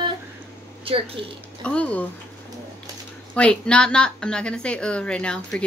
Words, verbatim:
Jerky. Oh. Wait, not, not, I'm not going to say uh right now. Forgive